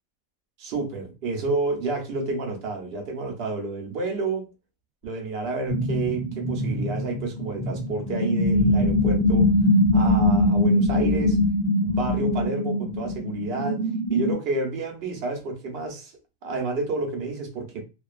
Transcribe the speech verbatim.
Súper, eso ya aquí lo tengo anotado, ya tengo anotado lo del vuelo, lo de mirar a ver qué, qué posibilidades hay pues como de transporte ahí del aeropuerto a, a Buenos Aires, barrio Palermo con toda seguridad. Y yo creo que Airbnb, ¿sabes por qué más? Además de todo lo que me dices, porque